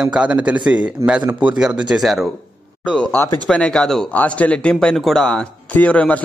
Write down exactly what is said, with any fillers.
కాదని తెలిసి మ్యాచ్ ను పూర్తిగా రద్దు చేశారు. ఇప్పుడు ఆ పిచ్ పైనే కాదు ఆస్ట్రేలియా టీం పైన కూడా తీవ్ర విమర్శలు